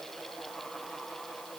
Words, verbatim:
(no speech)